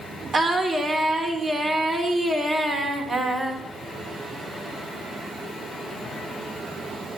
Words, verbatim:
Oh yeah, yeah, yeah.